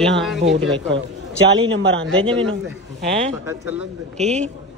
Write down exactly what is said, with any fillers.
हाँ बूट देखो चाली नंबर आंदे जे मैनू हैं की